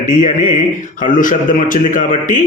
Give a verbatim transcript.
D అనే హల్లు శబ్దం వచ్చింది కాబట్టి